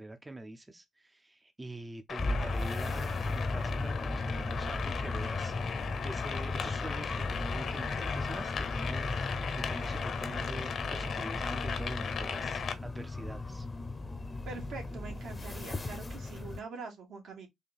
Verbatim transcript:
manera que me dices. Y te invitaría a mi casa para que nos veamos y que veas ese, esos sueños que tengo con estas personas que tenemos, que tenemos oportunidad de positivismo ante todo, ante las adversidades. Perfecto, me encantaría. Claro que sí. Un abrazo, Juan Camilo.